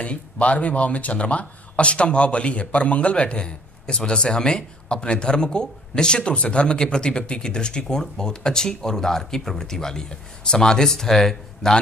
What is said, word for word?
बारहवें भाव में चंद्रमा, अष्टम भाव बली है, पर मंगल बैठे हैं। इस वजह से हमें अपने धर्म को, निश्चित रूप से धर्म के प्रति व्यक्ति की दृष्टिकोण बहुत अच्छी और उदार की प्रवृत्ति वाली है। समाधिस्थ है, दान